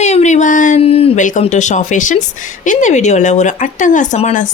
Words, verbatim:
Everyone, welcome to Shah fashions. இந்த வீடியோவில் ஒரு அட்டகாசமான